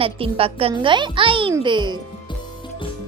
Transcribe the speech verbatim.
பக்கங்கள் ஐந்து.